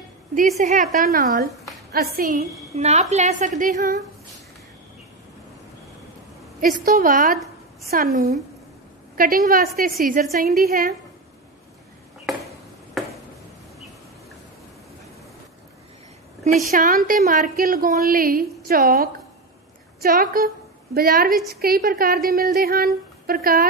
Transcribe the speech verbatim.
ਦੀ ਸਹਾਇਤਾ ਨਾਲ ਅਸੀਂ ਨਾਪ ਲੈ ਸਕਦੇ ਹਾਂ। ਇਸ ਤੋਂ ਬਾਅਦ ਸਾਨੂੰ ਕਟਿੰਗ ਵਾਸਤੇ ਸੀਜ਼ਰ ਚਾਹੀਦੀ ਹੈ। ਨਿਸ਼ਾਨ ਤੇ ਮਾਰਕੇ ਲਗਾਉਣ ਲਈ ਚੌਕ ਚੌਕ ਬਾਜ਼ਾਰ ਵਿੱਚ ਕਈ ਪ੍ਰਕਾਰ ਦੇ ਮਿਲਦੇ ਹਨ। ਪ੍ਰਕਾਰ